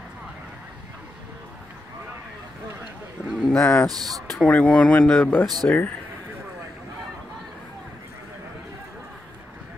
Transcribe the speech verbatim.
Nice twenty-one window bus there.